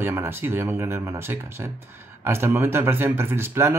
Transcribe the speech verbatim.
Lo llaman así, lo llaman gran hermano a secas, ¿eh? Hasta el momento me parecen perfiles planos.